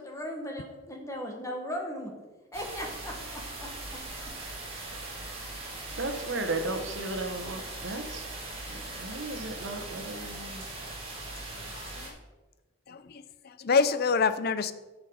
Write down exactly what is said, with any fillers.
the room, but it, there was no room. That's weird. I don't see what I want. That's. Why is it not letting me? That would be a seven. So basically, what I've noticed